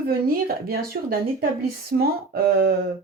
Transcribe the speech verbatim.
venir bien sûr d'un établissement, heu